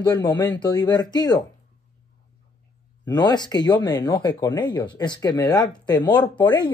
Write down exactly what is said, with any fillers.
el momento divertido. No es que yo me enoje con ellos, es que me da temor por ellos.